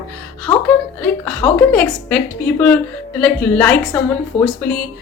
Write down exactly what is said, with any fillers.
How can like how can they expect people to like like someone forcefully